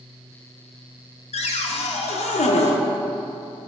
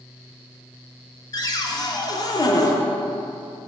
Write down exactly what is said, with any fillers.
(no speech)